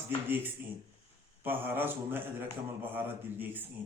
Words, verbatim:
ديال دي اكس ان، بهارات وما ادراك ما البهارات ديال دي اكس ان.